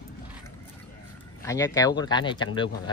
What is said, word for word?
Anh nhớ kéo con cá này chẳng được khoảng